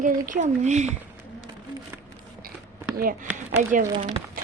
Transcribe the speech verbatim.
Gözüküyor mu? Ya acaba?